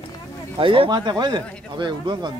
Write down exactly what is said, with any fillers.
आइए अब उड़ूंगा